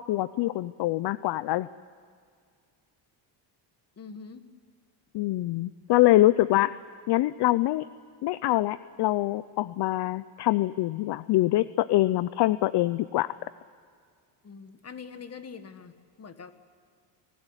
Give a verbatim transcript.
ครัวพี่คนโตมากกว่าแล้วแหละอือฮึอืมก็เลยรู้สึกว่างั้นเราไม่ไม่เอาละเราออกมาทำอย่างอื่นดีกว่าอยู่ด้วยตัวเองลำแข้งตัวเองดีกว่าอืมอันนี้อันนี้ก็ดีนะคะเหมือนกับ